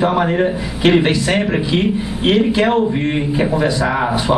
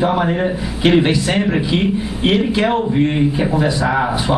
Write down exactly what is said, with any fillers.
Então, a maneira que ele vem sempre aqui e ele quer ouvir, quer conversar, a sua